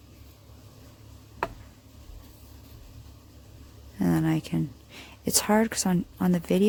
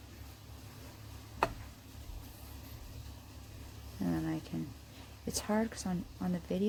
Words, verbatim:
And then I can, it's hard because on, on the video